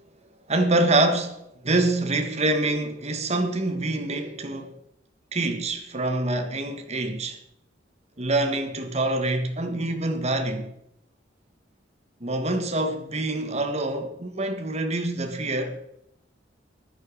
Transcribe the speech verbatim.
And perhaps this reframing is something we need to teach from a young age, learning to tolerate and even value. Moments of being alone might reduce the fear